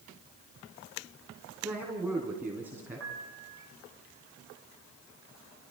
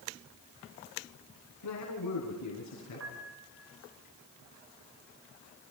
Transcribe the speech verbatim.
Can I have a word with you, Missus Peck?